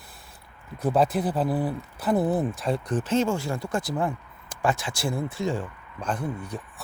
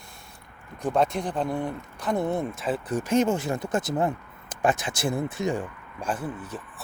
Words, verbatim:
그 마트에서 파는 파는 자, 그 팽이버섯이랑 똑같지만 맛 자체는 틀려요. 맛은 이게